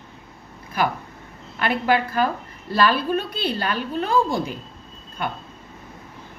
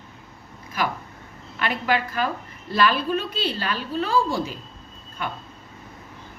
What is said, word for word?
খাও, আরেকবার খাও। লালগুলো কি? লালগুলোও বোঁদে, খাও।